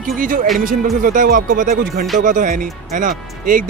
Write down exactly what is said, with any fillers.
क्योंकि जो admission process होता है वो आपको पता है कुछ घंटों का तो है नहीं, है ना। एक